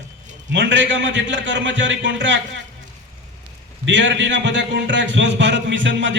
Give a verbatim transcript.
મનરેગામાં જેટલા કર્મચારી contract, DRD ના બધા કોન્ટ્રાક્ટ, સ્વચ્છ ભારત મિશનમાં